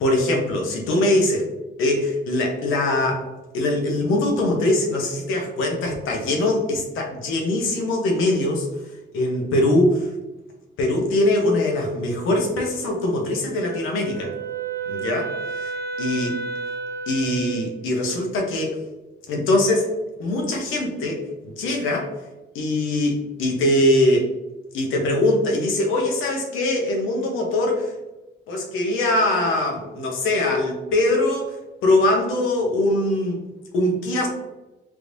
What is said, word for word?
Por ejemplo, si tú me dices, eh, la, la- el, el mundo automotriz, no sé si te das cuenta, está lleno, está llenísimo de medios en Perú. Perú tiene una de las mejores empresas automotrices de Latinoamérica, ¿ya? Y, y, y resulta que entonces mucha gente llega y, y te, y te pregunta y dice, oye, ¿sabes qué? El mundo motor, pues quería, no sé, al Pedro probando un, un Kia